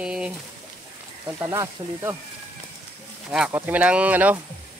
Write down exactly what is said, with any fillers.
Tantanas dito. Nakakot kami ng ano,